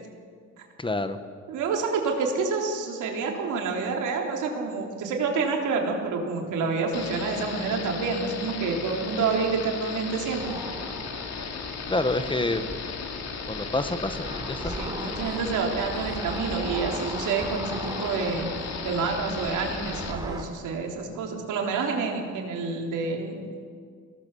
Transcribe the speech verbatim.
Claro. Luego, Santi, porque es que eso sería como en la vida real, o sea, como, yo sé que no tiene nada que ver, ¿no? Pero como que la vida funciona de esa manera también, no es como que todo el mundo va a vivir eternamente siempre. Claro, es que cuando pasa, pasa, ya está. Sí, mucha gente se va a quedar con el camino y así sucede con ese tipo de, de mangas o de animes cuando sucede esas cosas. Por lo menos en el, en el de